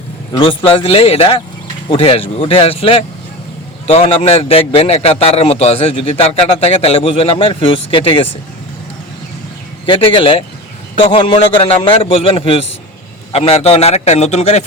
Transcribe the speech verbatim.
Loose plus দিলেই এটা উঠে আসবে। উঠে আসলে তখন আপনার দেখবেন একটা তারের মতো আছে, যদি তার কাটা থাকে তাহলে বুঝবেন আপনার ফিউজ কেটে গেছে। কেটে গেলে তখন মনে করেন আপনার বুঝবেন ফিউজ আপনার তখন আরেকটা নতুন করে